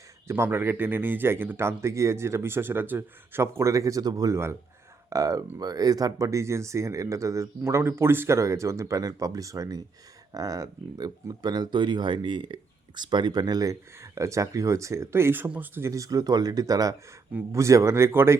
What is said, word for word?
যে মামলাটাকে টেনে নিয়ে যায়, কিন্তু টানতে গিয়ে যেটা বিষয় সেটা হচ্ছে সব করে রেখেছে তো ভুলভাল। এই থার্ড পার্টি এজেন্সি নেতাদের মোটামুটি পরিষ্কার হয়ে গেছে, অন্য প্যানেল পাবলিশ হয়নি, প্যানেল তৈরি হয়নি, এক্সপায়ারি প্যানেলে চাকরি হয়েছে। তো এই সমস্ত জিনিসগুলো তো অলরেডি তারা বুঝে যাবে, কারণ রেকর্ডে